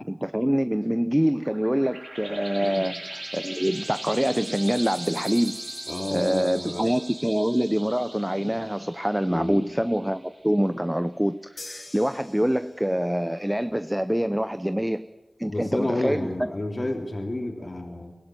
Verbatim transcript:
انت فاهمني؟ من من جيل كان يقول لك آه بتاع قارئة الفنجان لعبد الحليم، آه بحياتك يا ولدي امرأة عيناها سبحان المعبود فمها مكتوم كالعنقود، لواحد بيقول لك آه العلبة الذهبية من واحد لمية. انت بس انت انا هقول لك متخيل؟ انا مش عايز مش عايزين نبقى